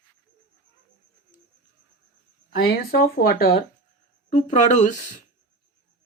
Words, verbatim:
ions of water to produce